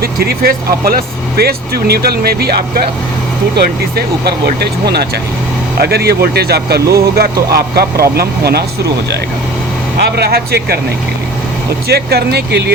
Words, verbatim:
Three phase और plus face to neutral में भी आपका टू ट्वेंटी से ऊपर वोल्टेज होना चाहिए। अगर ये वोल्टेज आपका लो होगा तो आपका प्रॉब्लम होना शुरू हो जाएगा। अब रहा चेक करने के लिए, तो चेक करने के लिए